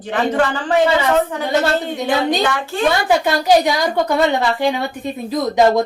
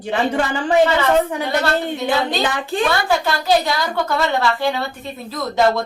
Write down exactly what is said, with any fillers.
duraan amma eegaa sana dhageen waan takkaan qeejaan arko kamal lafaa kee namatti fiifin juu daawwatu